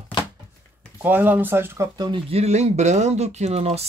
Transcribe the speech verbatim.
Corre lá no site do Capitão Nigiri, lembrando que no nosso